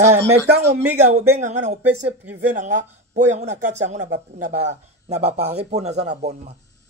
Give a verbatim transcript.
Ah, mais tant omiga obenga nga na P C privé na nga po yango na kati yango na ba na ba na ba pare po na za na abonnement.